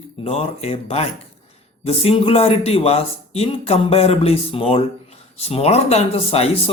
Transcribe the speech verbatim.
nor a bank. The singularity was incomparably small, smaller than the size